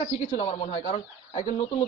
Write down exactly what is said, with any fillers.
ঠিকই ছিল আমার মনে হয়, কারণ একজন নতুন